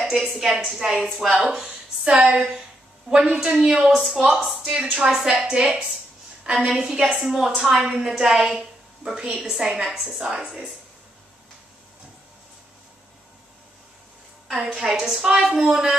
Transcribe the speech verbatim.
bits again today as well. So when you've done your squats, do the tricep dips, and then if you get some more time in the day, repeat the same exercises. Okay, just five more now.